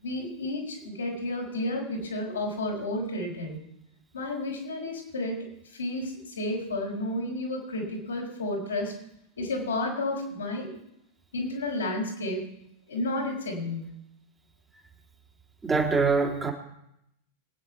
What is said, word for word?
We each get a clear picture of our own territory. My visionary spirit feels safer knowing your critical fortress is a part of my internal landscape, not its enemy. That uh,